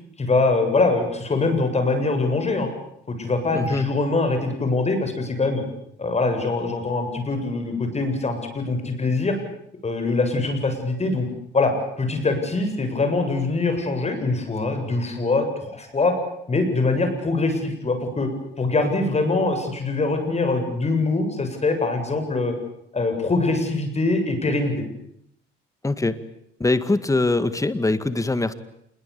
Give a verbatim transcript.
qui va, heu, voilà, heu, que ce soit même dans ta manière de manger, hein. Faut tu vas pas Mmh du mh. jour au lendemain arrêter de commander parce que c'est quand même, heu, voilà, j'en j'entends un petit peu de le côté où c'est un petit peu ton petit plaisir, heu, le la solution de facilité donc voilà, petit à petit, c'est vraiment de venir changer une fois, deux fois, trois fois, mais de manière progressive, tu vois? Pour que pour garder vraiment, si tu devais retenir, heu, deux mots, ça serait par exemple, heu heu, progressivité et pérennité. OK. Bah, écoute, heu, OK, bah, écoute déjà merci